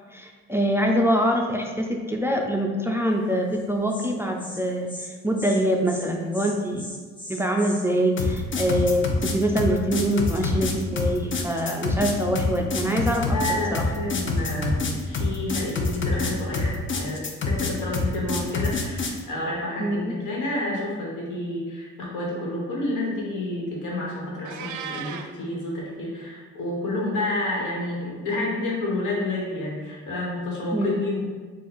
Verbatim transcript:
آآ عايزة بقى أعرف إحساسِك كده لمّا بتروحي عند بيت باباكِ بعد مدة غياب مثلًا، اللي هو أنتِ بتبقى عاملة إزاي؟ آآ كنتِ مثلًا قُلتِ لي يومِك ماشي إزاي، فمش عايزة تروّحي والّا أنا عايزة أعرف أكتر بصراحة. آآ في فرق بين الثلاثة صغيّر، آآ ست مثلًا بتجمّع وكده، آآ رايحة عند إمم. البيت أشوف والدتي، إخواتي كلّهم، كل الناس بتيجي تتجمّع عشان خاطر أصلًا البيت كتير، زوجة كتير، وكلّهم بقى يعني الحاجات دي بياكلوا الولاد ولادي يعني، فمتشوّقين إمم. ليهم.